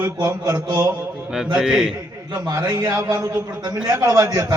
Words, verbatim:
કોઈ કામ કરતો નથી એટલે મારે અહીંયા આવવાનું તો પણ તમે ના કળવા દેતા